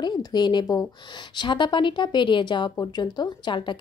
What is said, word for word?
ধুয়ে নেব। সাদা পানিটা বেরিয়ে যাওয়া পর্যন্ত চালটাকে